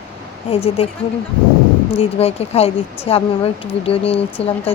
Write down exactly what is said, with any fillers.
এই যে দেখুন দিদিভাইকে খাই দিচ্ছি, আমি আবার একটু ভিডিও নিয়ে নিচ্ছিলাম। তাই